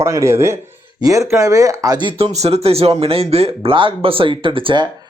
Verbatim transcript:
படம் கிடையாது. ஏற்கனவே அஜித்தும் சிறுத்தை சிவம் இணைந்து பிளாக் பஸ்ஸை இட்டடிச்ச